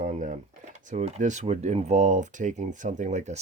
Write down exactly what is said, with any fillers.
on them. So this would involve taking something like a